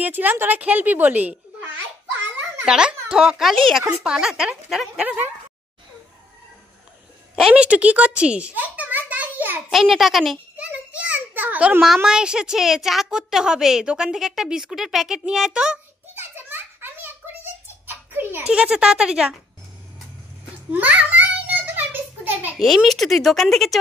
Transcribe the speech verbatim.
দিয়েছিলাম তোরা খেলবি বলে। দাঁড়া ঠকালি এখন পালা। দাঁড়া দাঁড়া দাঁড়া দাঁড়া। এই মিষ্টু কি করছিস? এই নে টাকা নে। তোর মামা এসেছে, চা করতে হবে। দোকান থেকে একটা বিস্কুটের প্যাকেট নিয়ে আয় তো। ঠিক আছে তাড়াতাড়ি যা। এই মিষ্টু তুই দোকান থেকে